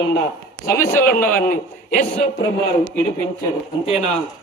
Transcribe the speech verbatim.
ఉన్న సమస్యలు ఉన్నవారిని యేసు ప్రభువారు విడిపించారు. అంతేనా?